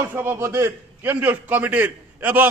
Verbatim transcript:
সভাপতির কেন্দ্রীয় কমিটির এবং